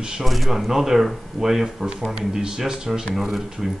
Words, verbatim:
show you another way of performing these gestures in order to